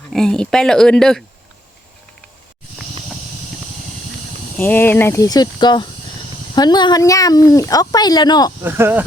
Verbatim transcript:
อีไปละเอินเด้อเฮ้ในที่สุดก็ฮอนเมื่อฮอนยามออกไปแล้วเนาะ